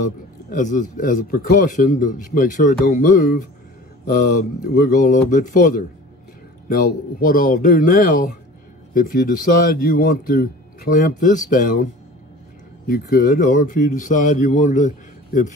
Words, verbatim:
As a, as a precaution to make sure it don't move, uh, we'll go a little bit further. Now, what I'll do now, if you decide you want to clamp this down, you could, or if you decide you wanted to, if